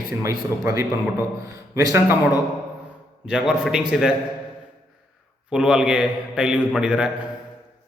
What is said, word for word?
ಇನ್ ಮೈಸೂರು ಪ್ರದೀಪ್ ಅಂದ್ಬಿಟ್ಟು. Western commode, Jaguar fittings ಇದೆ, full ವಾಲ್ಗೆ tail use ಮಾಡಿದ್ದಾರೆ.